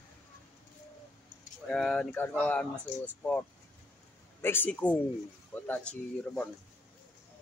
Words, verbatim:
Ya, nih kawan-kawan masuk sport Meksiko, kota Cirebon.